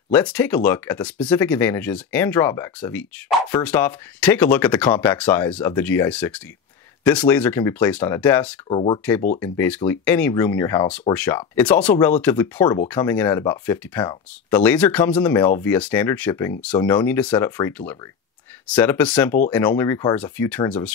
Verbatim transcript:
Let's take a look at the specific advantages and drawbacks of each. First off, take a look at the compact size of the G I sixty. This laser can be placed on a desk or work table in basically any room in your house or shop. It's also relatively portable, coming in at about fifty pounds. The laser comes in the mail via standard shipping, so no need to set up freight delivery. Setup is simple and only requires a few turns of a